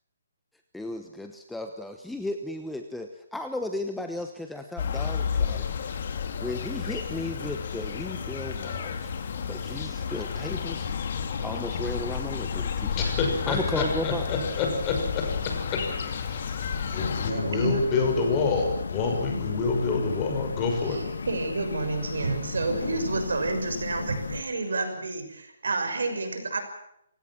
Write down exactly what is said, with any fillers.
It was good stuff though. He hit me with the. I don't know whether anybody else catch. I thought Dog saw it when he hit me with the "We build walls, but you build tables." I almost ran around my living room two times. I'm gonna call robot. We will build a wall, won't we? We will build a wall. Go for it. Hey, good morning, Tim. So here's what's so interesting. I was like, man, he left me uh, hanging because I